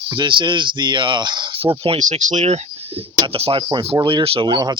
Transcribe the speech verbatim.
This is the uh, four point six liter, not the five point four liter, so we don't have to